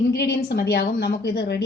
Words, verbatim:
Ingredients മതിയാകും. നമുക്കിത് ready